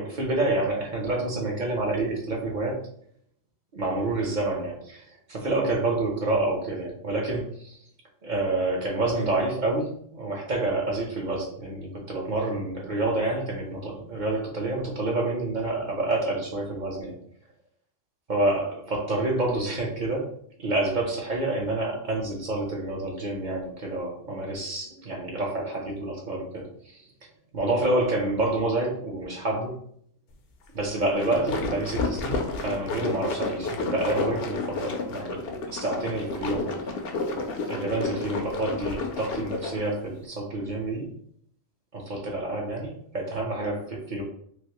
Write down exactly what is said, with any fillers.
في البدايه يعني احنا دلوقتي مثلا بنتكلم على ايه اختلاف الهوايات مع مرور الزمن يعني. ففي الاول كانت برضه القراءه وكده، ولكن آه كان وزني ضعيف قوي ومحتاجه ازيد في الوزن، لاني كنت بتمرن رياضه يعني كانت مط- رياضه قتاليه متطلبه مني ان انا ابقى اتقل شويه في الوزن يعني. ف- فاضطريت برضه زي كده لاسباب صحيه ان انا انزل صاله الرياضه الجيم يعني وكده، وامارس يعني رفع الحديد والاثقال وكده. الموضوع في الاول كان برضه مزعج ومش حابه، بس بقى دلوقتي بقالي ست سنين انا من غيره معرفش اعيش. بقى هوايتي المفضله يعني الساعتين اللي في اليوم اللي بنزل فيهم بفضي طاقتي النفسيه في صاله الجيم دي او صاله الالعاب يعني، بقت اهم حاجه في في يومي.